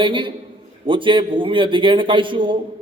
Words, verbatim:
ऊंचे भूमि अधिग्रहण का इशू हो,